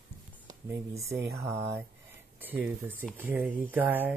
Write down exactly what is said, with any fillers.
Maybe say hi to the security guard.